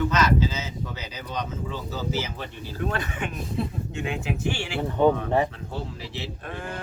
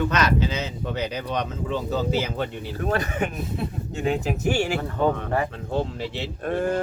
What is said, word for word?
ทุกภาพแน่ๆบ่แพ้ได้เพราะว่ามันรวงตัวเตียงคนอยู่นี่นะคือว่าอยู่ในจังซี่นี่มันห่มได้มันห่มได้เย็นเออ